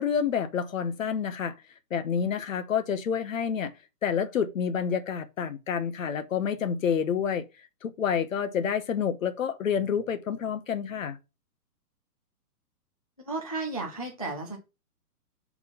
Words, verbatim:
เรื่องแบบละครสั้นนะคะแบบนี้นะคะก็จะช่วยให้เนี่ยแต่ละจุดมีบรรยากาศต่างกันค่ะแล้วก็ไม่จำเจด้วยทุกวัยก็จะได้สนุกแล้วก็เรียนรู้ไปพร้อมๆกันค่ะ แล้วถ้าอยากให้แต่ละส